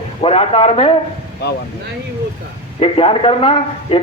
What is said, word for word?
और आकार में नहीं होता। एक ध्यान करना, एक